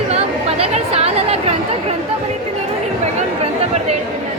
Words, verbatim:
ಪದಗಳು ಸಾಲಲ್ಲ, ಗ್ರಂಥ ಗ್ರಂಥ ಬರೀತೀನಿ. ನಿಮ್ಮ ಬಗ್ಗೆ ಒಂದು ಗ್ರಂಥ ಬರೆದು ಹೇಳ್ತೀನಿ ನಾನು.